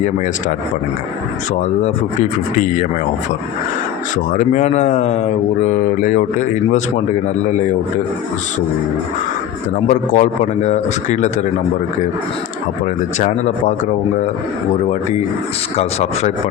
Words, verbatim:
இஎம்ஐயை start பண்ணுங்கள். So அதுதான் fifty fifty EMI offer. So அருமையான ஒரு லேஅவுட்டு, இன்வெஸ்ட்மெண்ட்டுக்கு நல்ல லேஅவுட்டு. ஸோ இந்த நம்பருக்கு கால் பண்ணுங்கள், ஸ்க்ரீனில் தெரிய நம்பருக்கு. அப்புறம் இந்த சேனலை பார்க்குறவங்க ஒரு வாட்டி சப்ஸ்கிரைப் பண்ண